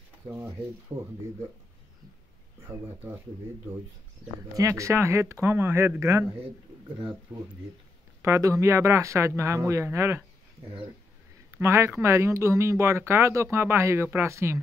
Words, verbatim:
Şahit fornido, avatar fornido dois. Tinha que ser uma rede como? Uma rede grande? Uma rede grande fornido. Para dormir abraçado com a mulher, não era? Era. Mas aí como era? Iam dormir embora cada ou com a barriga para cima?